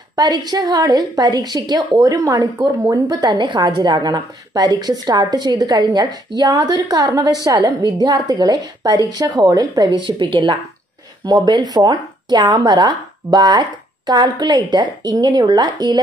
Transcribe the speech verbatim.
പരീക്ഷാ ഹാളിൽ പരീക്ഷയ്ക്ക് ഒരു മണിക്കൂർ മുൻപ് തന്നെ ഹാജരാകണം. പരീക്ഷ സ്റ്റാർട്ട് ചെയ്തു കഴിഞ്ഞാൽ യാതൊരു കാരണവശാലും വിദ്യാർത്ഥികളെ പരീക്ഷാ ഹാളിൽ പ്രവേശിപ്പിക്കില്ല. Mobile phone, camera, bag, calculator ഇങ്ങനെയുള്ള ഇല